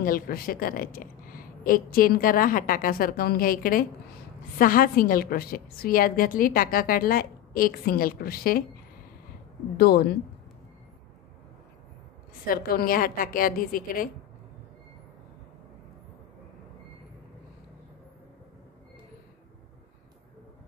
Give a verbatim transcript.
Single crochet करायचे. एक chain करा, हा टाका सरकवून घ्या इकडे. सहा सिंगल क्रोशे सुई आत घातली, टाका काढला, एक सिंगल क्रोशे, दोन सरकवून घ्या हा टाके आधीच इकडे,